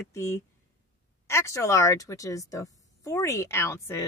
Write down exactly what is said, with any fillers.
The extra large, which is the forty ounces.